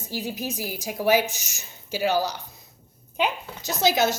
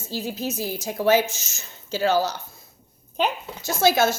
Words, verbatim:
easy peasy. Take a wipe, shh, get it all off. Okay? Just like other